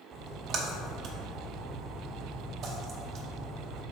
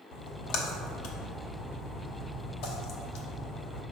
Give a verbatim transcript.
(no speech)